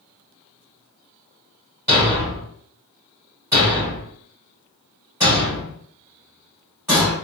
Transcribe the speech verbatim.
(no speech)